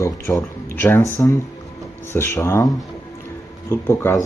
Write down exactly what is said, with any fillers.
Доктор Дженсен, США. Тут показує